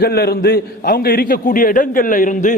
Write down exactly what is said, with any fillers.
இருந்து அவங்க இருக்கக்கூடிய இடங்கள்ல இருந்து